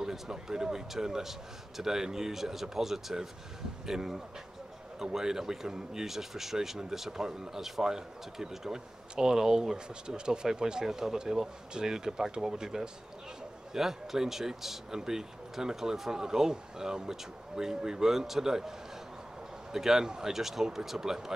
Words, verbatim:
It's not really, we turn this today and use it as a positive in a way that we can use this frustration and disappointment as fire to keep us going. All in all, we're, we're still five points clear on top of the table. Just need to get back to what we do best. Yeah, clean sheets and be clinical in front of the goal, um, which we, we weren't today. Again, I just hope it's a blip.